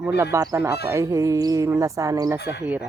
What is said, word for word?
mula bata na ako ay hey, nasanay na sa hirap.